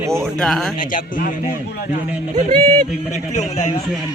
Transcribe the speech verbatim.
Oh, dah. Nak capung. Samping mereka dapat